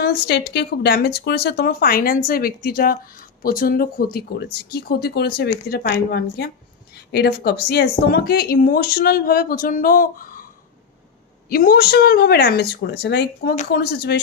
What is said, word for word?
স্টেটকে খুব ড্যামেজ করেছে, তোমার ফাইন্যান্সে ব্যক্তিটা প্রচণ্ড ক্ষতি করেছে। কি ক্ষতি করেছে ব্যক্তিটা পাইল ওয়ানকে? Eight of cups. ইয়েস, তোমাকে ইমোশনালভাবে প্রচণ্ড ইমোশনালভাবে ড্যামেজ করেছে, লাইক তোমাকে কোনো সিচুয়েশন